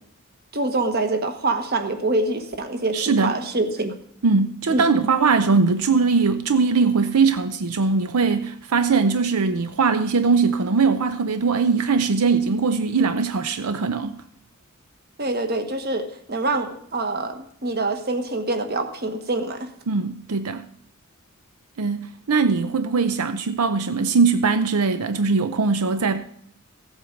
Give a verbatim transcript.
注重在这个画上，也不会去想一些其他的事情。嗯，就当你画画的时候，你的注意力注意力会非常集中，你会发现就是你画了一些东西，可能没有画特别多，哎，一看时间已经过去一两个小时了，可能。对对对，就是能让呃你的心情变得比较平静嘛。嗯，对的。嗯，那你会不会想去报个什么兴趣班之类的？就是有空的时候再